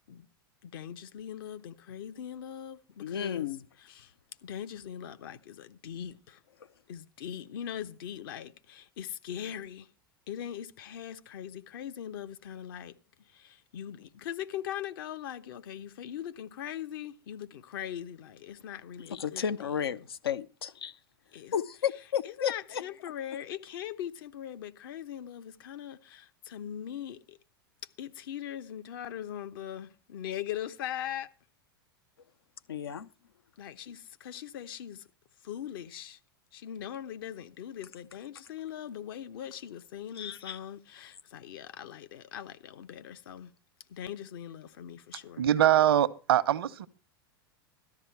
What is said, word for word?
Dangerously in Love than Crazy in Love, because mm. Dangerously in Love, like, is a deep, it's deep, you know, it's deep, like, it's scary. It ain't, it's past Crazy. Crazy in Love is kind of like, you, because it can kind of go like, okay, you you looking crazy, you looking crazy, like, it's not really. It's a, a temporary thing. state. It's, it's not temporary. It can be temporary, but Crazy in Love is kind of, to me, it teeters and totters on the negative side. Yeah. Like, she's, because she says she's foolish. She normally doesn't do this, but Dangerously in Love, the way what she was singing in the song, it's like, yeah, I like that. I like that one better. So, Dangerously in Love for me, for sure. You know, I, I'm listening